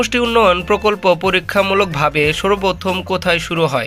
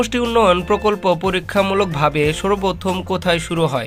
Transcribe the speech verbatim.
সমষ্টি উন্নয়ন প্রকল্প পরীক্ষামূলকভাবে সর্বপ্রথম কোথায় শুরু হয়?